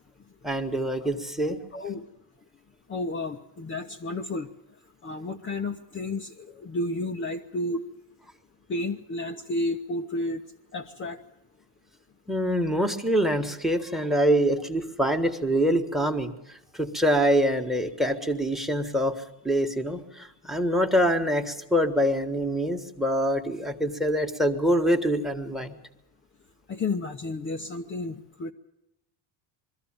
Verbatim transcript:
and uh, I can say Oh, oh, wow, that's wonderful. Uh, what kind of things do you like to paint? Landscape, portraits, abstract? mm, mostly landscapes, and I actually find it really calming to try and uh, capture the essence of place. You know, I'm not an expert by any means, but I can say that's a good way to unwind. I can imagine there's something incredible